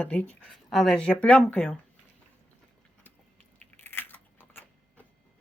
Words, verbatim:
Але ж я плямкаю.